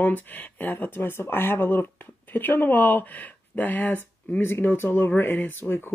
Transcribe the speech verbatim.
And I thought to myself, I have a little picture on the wall that has music notes all over it, and it's really cool.